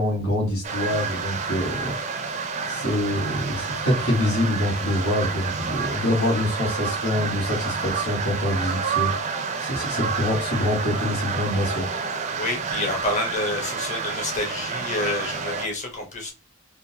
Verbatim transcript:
une grande histoire, et donc euh, c'est c'est très prévisible donc de voir, donc, de- d'avoir une sensation de satisfaction quand on visite ce, ce, ce, cette grand- ce grand peuple et cette grande nation. Oui, puis en parlant de, c'est ça, de nostalgie, euh, j'aimerais bien ça qu'on puisse